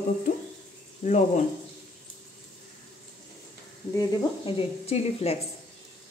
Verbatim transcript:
একটু লবণ দিয়ে দেব, এই যে চিলি ফ্লেক্স